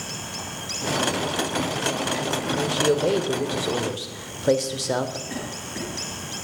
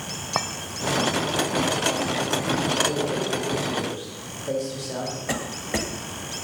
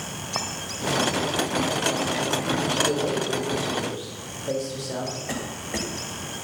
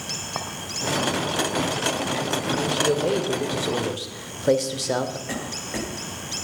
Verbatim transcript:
Place yourself